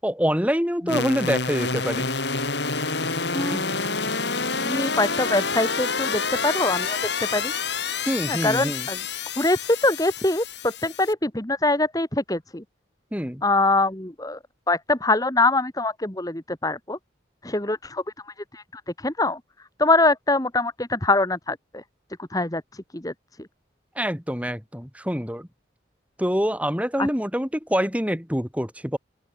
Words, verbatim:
ও অনলাইনেও তো হলে দেখা যেতে পারে। হুম, তুমি কয়েকটা ওয়েবসাইটে একটু দেখতে পারো, আমিও দেখতে পারি। হুম, হ্যাঁ, হুম, কারণ হুম, আহ, ঘুরেছি তো গেছি, প্রত্যেকবারই বিভিন্ন জায়গাতেই থেকেছি। হুম, আম, আহ, কয়েকটা ভালো নাম আমি তোমাকে বলে দিতে পারবো। সেগুলোর ছবি তুমি যদি একটু দেখে নাও, তোমারও একটা মোটামুটি একটা ধারণা থাকবে যে কোথায় যাচ্ছি কি যাচ্ছি। একদম একদম সুন্দর। তো আমরা তাহলে মোটামুটি কয়দিনের ট্যুর করছি বল?